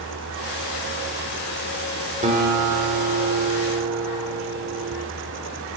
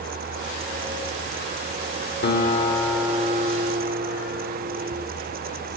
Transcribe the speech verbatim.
(no speech)